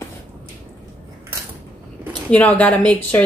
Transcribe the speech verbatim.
You know, gotta make sure